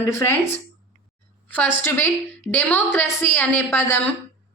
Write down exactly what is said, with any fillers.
friends first bit democracy అనే పదం